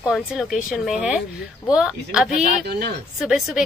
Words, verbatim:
कौन सी लोकेशन में है वो अभी सुबह सुबह